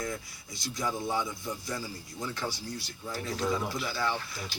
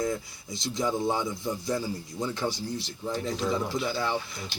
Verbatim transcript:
there, and you got a lot of uh, venom in you when it comes to music, right? Thank and you, you got to put that out. Thank you.